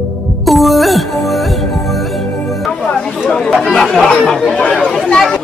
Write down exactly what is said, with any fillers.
Ouais.